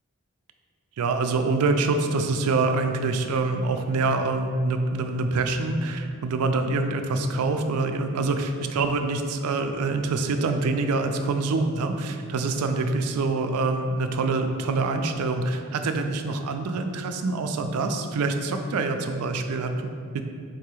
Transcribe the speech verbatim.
Ja, also Umweltschutz, das ist ja eigentlich, ähm, auch mehr, ähm, 'ne 'ne 'ne Passion. Und wenn man dann irgendetwas kauft oder irgend also, ich glaube, nichts, äh, äh, interessiert dann weniger als Konsum, ne? Das ist dann wirklich so, ähm, 'ne tolle tolle Einstellung. Hat er denn nicht noch andere Interessen außer das? Vielleicht zockt er ja zum Beispiel. Hat